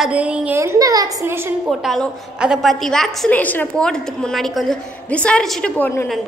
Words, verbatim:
அது நீங்கள் எந்த வேக்சினேஷன் போட்டாலும் அதை பற்றி வேக்சினேஷனை போடுறதுக்கு முன்னாடி கொஞ்சம் விசாரிச்சுட்டு போடணும் நண்பர்களே.